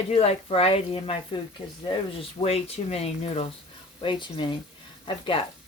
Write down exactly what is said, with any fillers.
I do like variety in my food because there was just way too many noodles. Way too many. I've got